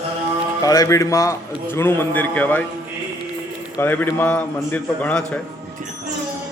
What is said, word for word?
કાળેબીડમાં જૂનું મંદિર કહેવાય. કાળેબીડમાં મંદિર તો ઘણા છે,